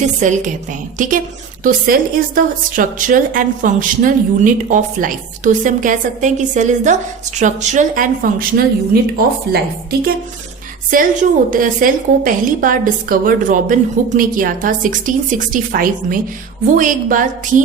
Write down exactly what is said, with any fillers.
Cell कहते हैं, ठीक है। तो cell is the structural and functional unit of life, तो इससे हम कह सकते हैं कि cell is the structural and functional unit of life, ठीक है। सेल जो होते हैं, सेल को पहली बार डिस्कवर्ड रॉबिन हुक ने किया था सिक्सटीन सिक्सटी फाइव में। वो एक बार थी